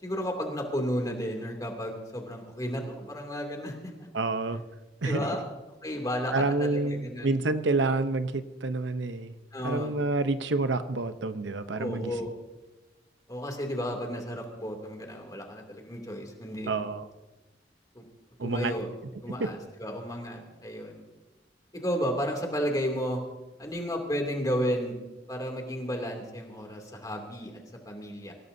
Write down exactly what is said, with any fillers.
Siguro kapag napuno na din or kapag sobrang, "Okey na 'to," parang mga gano'n. Oo. 'Di ba? Okey, bahala ka na Parang talaga, gano'n. minsan kailangan mag-hit pa ng ano, eh, parang Oo. ma-reach yung rock bottom, 'di ba, para magising. Oo. Oo, kasi 'di ba, kapag nasa rock bottom ka na, wala ka na talagang choice kundi Oo. tum Umangat. tumayo, tumaas, 'di ba, umangat, ayun. Ikaw ba, parang sa palagay mo, ano yung mga puwedeng gawin para maging balanse ang oras sa hobby at sa pamilya?